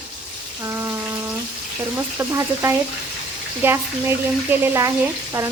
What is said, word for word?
तर मस्त भाजत आहेत. गॅस मिडियम केलेला आहे कारण